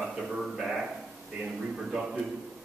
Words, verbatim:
the herd back and reproductive